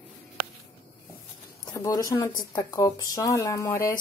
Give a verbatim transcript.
Θα μπορούσα να τα κόψω, αλλά μου αρέσει